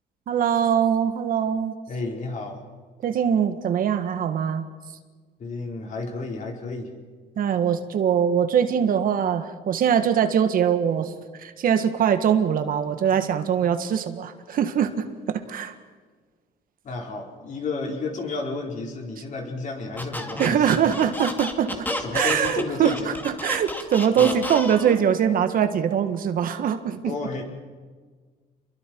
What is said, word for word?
h e l l o h e l l o 哎，你好，最近怎么样？还好吗？最近还可以，还可以。那我我我最近的话，我现在就在纠结我，现在是快中午了嘛，我就在想中午要吃什么。那好，一个一个重要的问题是你现在冰箱里还剩什么东西？什么东西冻得最久？什么东西冻得最久，先拿出来解冻是吧？对，